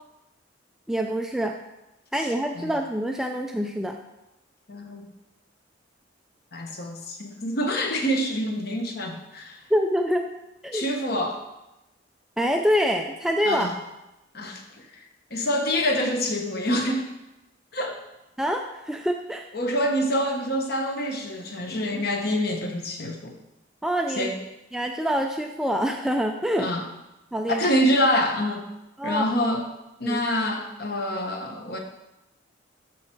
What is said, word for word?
也不是。哎，你还知道挺多山东城市的。嗯，白搜西，历史名城，曲阜。哎，对，猜对了。啊啊，你搜第一个就是曲阜，因为啊？我说你搜你搜山东历史城市，应该第一名就是曲阜。哦，你行，你还知道曲阜啊？嗯，好厉害。那肯定知道呀，嗯。然哦，后嗯那呃，我